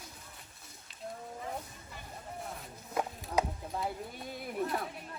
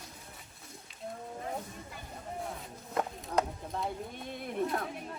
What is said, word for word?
สบายดีนี่เนาะ